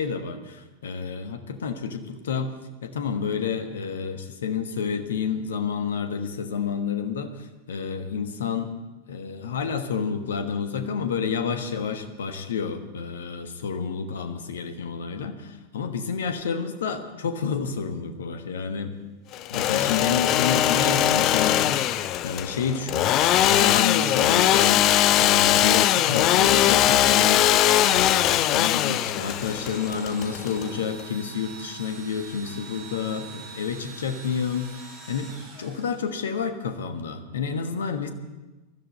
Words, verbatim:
Şey de var. Eee, hakikaten çocuklukta e, tamam böyle eee, işte senin söylediğin zamanlarda lise zamanlarında eee, insan eee, hala sorumluluklardan uzak ama böyle yavaş yavaş başlıyor eee, sorumluluk alması gereken olaylar. Ama bizim yaşlarımızda çok fazla sorumluluk var. Yani şimdi eee şeyi düşünüyorum. Arkadaşlarımla aram nasıl olacak? Kimisi yurt dışına gidiyor, kimisi burada. Eve çıkacak mıyım? Hani o kadar çok şey var ki kafamda. Yani en azından biz